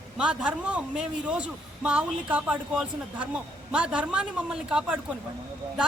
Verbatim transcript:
మా ధర్మం. మేము ఈరోజు మా ఆవుల్ని కాపాడుకోవాల్సిన ధర్మం, మా ధర్మాన్ని మమ్మల్ని కాపాడుకొని